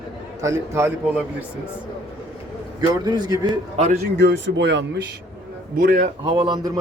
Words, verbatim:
talip, talip olabilirsiniz. Gördüğünüz gibi aracın göğsü boyanmış. Buraya havalandırma